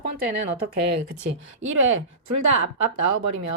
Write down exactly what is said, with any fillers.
번째는 어떻게, 그치, 일 회 둘 다 앞, 앞 나와버리면